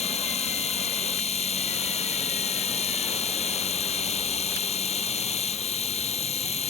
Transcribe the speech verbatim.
(no speech)